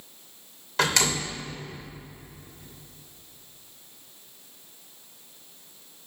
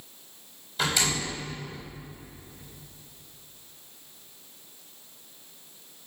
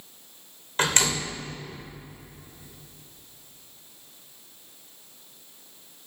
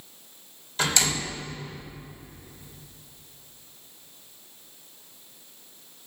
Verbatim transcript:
(no speech)